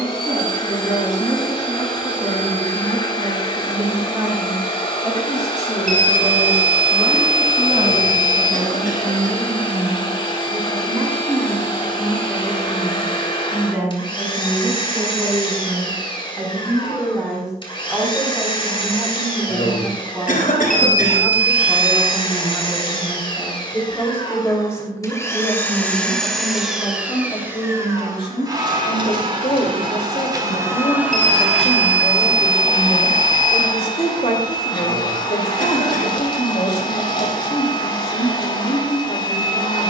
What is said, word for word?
Tak, udało mi się się uspokoić. Myślę, że gdybym poradził jakiś trzy albo łącznie cztery powroty na niezłe dni, tylko maksymalnie piętnaście godzin, and then I can look over everything. I begin to realize all those I could never live while spending every hour on my mother's doorstep. Because there was a good deal of moving between the platform at Euston Junction, and though it was certain that no one had ever changed their luggage from there, it was still quite possible that some of the packing boys might have changed it since the London carriage arrived.